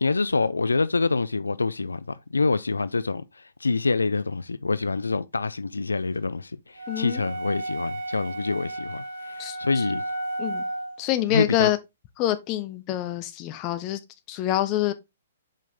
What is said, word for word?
应该是说，我觉得这个东西我都喜欢吧，因为我喜欢这种机械类的东西，我喜欢这种大型机械类的东西，嗯、汽车我也喜欢，交通工具我也喜欢，所以，嗯，所以你没有一个特定的喜好，就是主要是